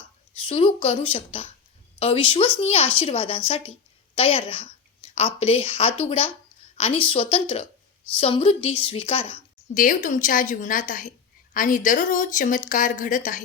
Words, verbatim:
सुरू करू शकता. अविश्वसनीय आशीर्वादांसाठी तयार रहा. आपले हात उघडा आणि स्वतंत्र समृद्धी स्वीकारा. देव तुमच्या जीवनात आहे आणि दररोज चमत्कार घडत आहे.